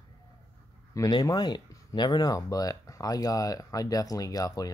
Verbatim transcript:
I mean, they might. Never know. But I got, I definitely got 49ers.